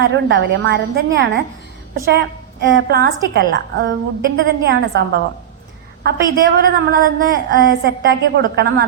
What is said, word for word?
മരം ഉണ്ടാവില്ലേ, മരം തന്നെയാണ്, പക്ഷേ പ്ലാസ്റ്റിക് അല്ല, വുഡിൻ്റെ തന്നെയാണ് സംഭവം. അപ്പോൾ ഇതേപോലെ നമ്മളതൊന്ന് സെറ്റാക്കി കൊടുക്കണം.